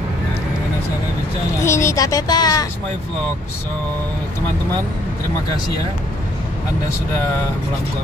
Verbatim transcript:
Gimana saya bicara? Ini tapi Pak. This is my vlog. So teman-teman, terima kasih ya. Anda sudah melakukan